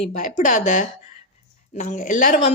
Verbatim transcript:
நீ பயப்படாத, நாங்கள் எல்லாரும் வந்து